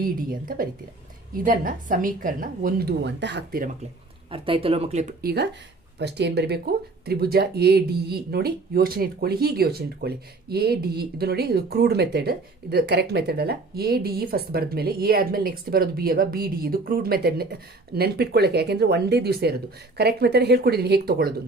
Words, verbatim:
B D ಅಂತ ಬರಿತೀರ. ಇದನ್ನ ಸಮೀಕರಣ ಒಂದು ಅಂತ ಹಾಕ್ತೀರಾ ಮಕ್ಕಳೇ. ಅರ್ಥ ಆಯ್ತಲ್ವ ಮಕ್ಕಳೇ? ಈಗ ಫಸ್ಟ್ ಏನು ಬರಬೇಕು? ತ್ರಿಭುಜ ಎ ಡಿ ಇ ನೋಡಿ, ಯೋಚನೆ ಇಟ್ಕೊಳ್ಳಿ, ಹೀಗೆ ಯೋಚನೆ ಇಟ್ಕೊಳ್ಳಿ. ಎ ಡಿ ಇ ಇದು ನೋಡಿ, ಇದು ಕ್ರೂಡ್ ಮೆಥಡ್, ಇದು ಕರೆಕ್ಟ್ ಮೆಥಡ್ ಅಲ್ಲ. A D E first ಬರೆದ್ಮೇಲೆ A ಆದ್ಮೇಲೆ ನೆಕ್ಸ್ಟ್ ಬರೋದು ಬಿ ಅಲ್ವಾ? ಬಿ ಡಿ ಇದು ಕ್ರೂಡ್ ಮೆಥಡ್ ನೆನ್ಪಿಟ್ಕೊಳ್ಳೋಕೆ, ಯಾಕೆಂದ್ರೆ ಒಂದೇ ದಿವಸ ಇರೋದು. ಕರೆಕ್ಟ್ ಮೆಥಡ್ ಹೇಳ್ಕೊಡಿದ್ದೀನಿ ಹೇಗೆ ತಗೊಳ್ಳೋದು.